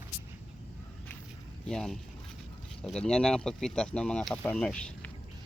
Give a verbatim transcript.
Yan. So ganyan lang ang pagpitas ng mga ka-farmers.